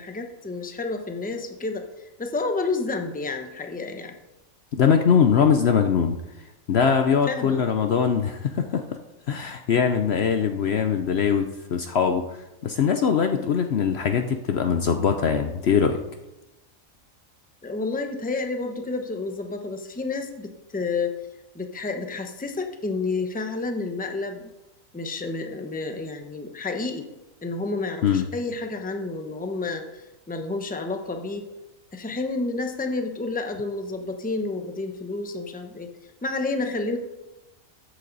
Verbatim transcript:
حاجات مش حلوة في الناس وكده، بس هو مالوش ذنب يعني الحقيقة يعني. ده مجنون، رامز ده مجنون. ده بيقعد كل فعلا. رمضان يعمل مقالب ويعمل بلاوي في اصحابه. بس الناس والله بتقول ان الحاجات دي بتبقى متظبطه، يعني انت ايه رايك؟ والله بتهيألي برضو كده بتبقى مظبطة، بس في ناس بت بتح... بتحسسك ان فعلا المقلب مش م... م... يعني حقيقي، ان هم ما يعرفوش امم. اي حاجة عنه، ان هم ما لهمش علاقة بيه، في حين ان ناس تانية بتقول لا دول متظبطين واخدين فلوس ومش عارف ايه. ما علينا، خلينا